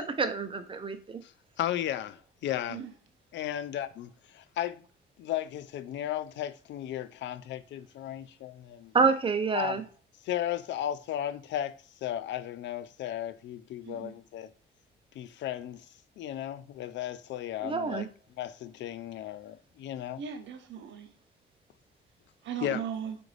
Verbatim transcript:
I don't remember everything. Oh, yeah. Yeah. Mm-hmm. And um, I, like I said, Neryl texted me your contact information. And, okay, yeah. Um, Sarah's also on text, so I don't know, Sarah, if you'd be willing to be friends, you know, with Leslie on, yeah. like, messaging or, you know. Yeah, definitely. I don't yeah. know.